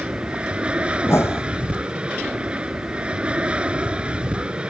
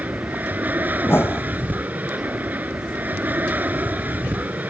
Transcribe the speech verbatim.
(no speech)